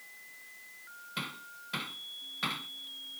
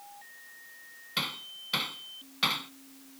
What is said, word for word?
(no speech)